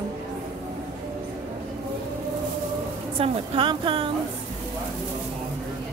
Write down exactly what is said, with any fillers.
Some with pom-poms.